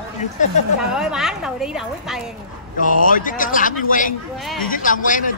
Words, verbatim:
Trời ơi bán rồi đi đổi tiền. Trời ơi, chứ chắc làm đi quen. Thì chắc làm quen nên